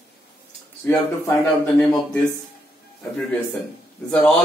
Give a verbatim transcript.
So you have to find out the name of this abbreviation. These are all